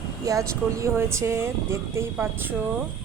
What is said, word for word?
পেঁয়াজ কলি হয়েছে, দেখতেই পাচ্ছ।